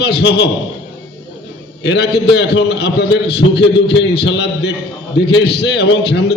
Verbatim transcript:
সহ এরা কিন্তু এখন আপনাদের সুখে দুঃখে ইনশাল্লাহ দেখে এসছে এবং সামনে